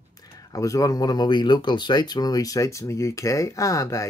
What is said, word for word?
I was on one of my wee local sites, one of the wee sites in the U K, and I